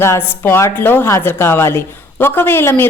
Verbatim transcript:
స్పాట్లో హాజరు కావాలి. ఒకవేళ మీరు